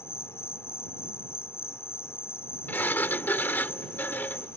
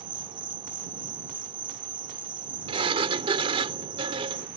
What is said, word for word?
(no speech)